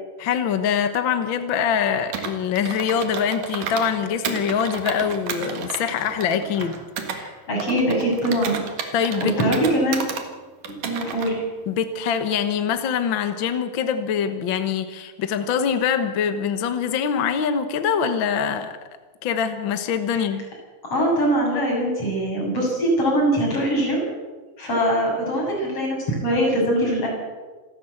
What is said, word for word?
حلو ده طبعا، غير بقى الرياضة بقى، انتي طبعا الجسم رياضي بقى والصحة احلى اكيد. اكيد اكيد طبعا. طيب بت... تعرفي كمان. قولي. بتحب يعني مثلا مع الجيم وكده ب... يعني بتنتظمي بقى ب... بنظام غذائي معين وكده، ولا كده ماشية الدنيا؟ اه طبعا، لا يا بنتي بصي، طالما انتي هتروحي الجيم فبطبيعتك هتلاقي نفسك بقى ايه، التزمتي في الاكل.